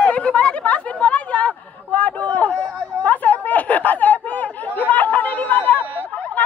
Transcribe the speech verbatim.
Gimana nih Mas Vin bolanya? Waduh, Mas Epi, Mas Epi, gimana nih, gimana?